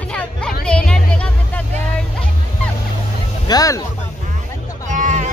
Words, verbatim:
Girl.